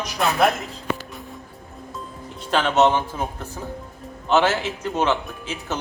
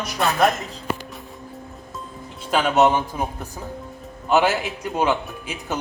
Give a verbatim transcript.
Şuradan verdik iki tane bağlantı noktasını. Araya etli bor attık. Et